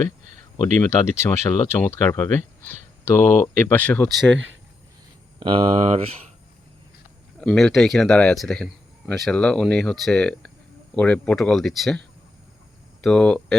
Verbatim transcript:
ও ডিমে তা দিচ্ছে মাশাআল্লাহ চমৎকারভাবে। তো এই পাশে হচ্ছে আর মেলটা এখানে দাঁড়ায় আছে দেখেন মাশাআল্লাহ, উনি হচ্ছে ওরে প্রোটোকল দিচ্ছে। তো